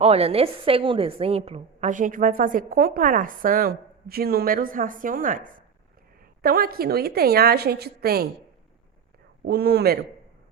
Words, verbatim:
Olha, nesse segundo exemplo, a gente vai fazer comparação de números racionais. Então, aqui no item A, a gente tem o número